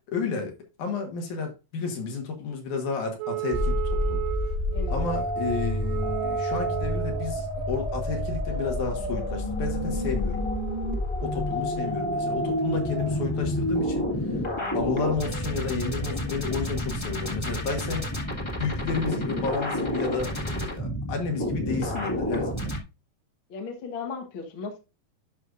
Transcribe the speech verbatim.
Öyle ama mesela bilirsin bizim toplumumuz biraz daha at- ataerkil bir toplum. Evet. Ama e, şu anki devirde biz o ataerkillikten biraz daha soyutlaştık. Ben zaten sevmiyorum. O toplumu sevmiyorum mesela. O toplumdan kendimi soyutlaştırdığım için ablalarım olsun ya da yeğenlerim olsun beni o yüzden çok seviyorum. Mesela dayı sen büyüklerimiz gibi, babamız gibi ya da annemiz gibi değilsin derler her zaman. Ya mesela ne yapıyorsun? Nasıl